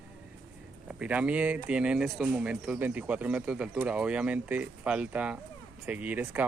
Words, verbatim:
La pirámide tiene en estos momentos veinticuatro metros de altura. Obviamente falta seguir excavando.